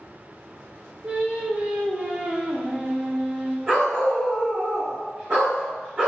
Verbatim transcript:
(no speech)